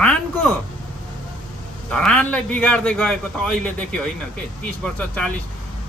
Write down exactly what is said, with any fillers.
धानको धरानलाई बिगार्दै गएको त अहिलेदेखि होइन के तीस वर्ष चालीस